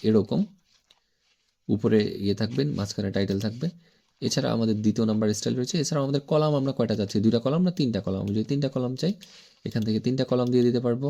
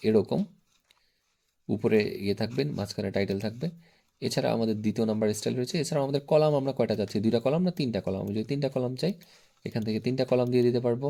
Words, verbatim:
এরকম উপরে ইয়ে থাকবেন, মাঝখানে টাইটেল থাকবে। এছাড়া আমাদের দ্বিতীয় নাম্বার স্টাইল রয়েছে। এছাড়াও আমাদের কলাম আমরা কয়টা চাচ্ছি, দুইটা কলাম না তিনটা কলাম। আমি যদি তিনটা কলাম চাই এখান থেকে তিনটা কলাম দিয়ে দিতে পারবো।